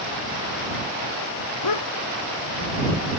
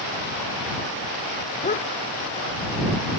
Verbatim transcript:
(no speech)